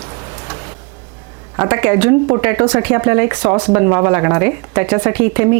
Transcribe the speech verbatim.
आता कॅज्यू पोटॅटोसाठी आपल्याला एक सॉस बनवावा लागणार आहे. त्याच्यासाठी इथे मी